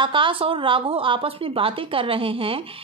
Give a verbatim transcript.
आकाश और राघव आपस में बातें कर रहे हैं।